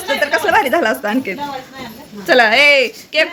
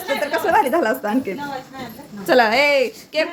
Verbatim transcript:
तर कसलं भारी झालं असतं आणखी. चला ए केक